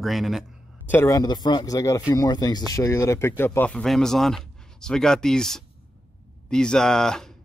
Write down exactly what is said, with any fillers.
grain in it. Let's head around to the front because I got a few more things to show you that I picked up off of Amazon. So I got these, these uh,